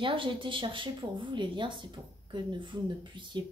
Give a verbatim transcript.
Bien, j'ai été chercher pour vous les liens, c'est pour que vous ne puissiez